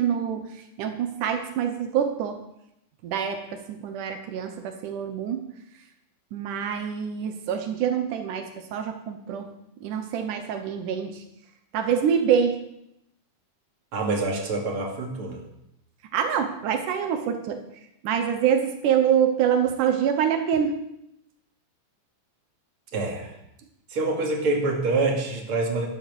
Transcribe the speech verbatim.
no, em alguns sites, mas esgotou. Da época, assim, quando eu era criança, da Sailor Moon. Mas hoje em dia não tem mais, o pessoal já comprou. E não sei mais se alguém vende. Talvez no eBay. Ah, mas eu acho que você vai pagar uma fortuna. Ah, não, vai sair uma fortuna. Mas às vezes pelo, pela nostalgia vale a pena. É. Se é uma coisa que é importante, te traz uma